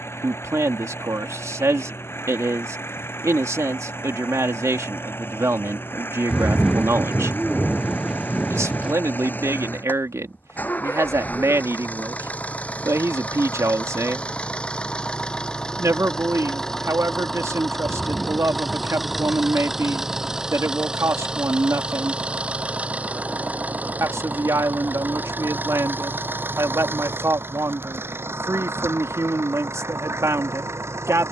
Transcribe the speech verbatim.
who planned this course, says it is, in a sense, a dramatization of the development of geographical knowledge. He's splendidly big and arrogant. He has that man-eating look, but he's a peach all the same. Never believe, however disinterested the love of a kept woman may be, that it will cost one nothing. As of the island on which we had landed, I let my thought wander, free from the human links that had bound it, gathered